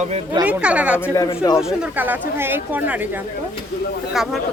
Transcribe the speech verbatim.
অনেক কালার আছে, খুব সুন্দর সুন্দর কালার আছে ভাই। এই কর্নারে যান তো, কাভার